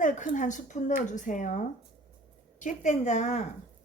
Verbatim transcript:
큰 한 스푼 넣어주세요. 집된장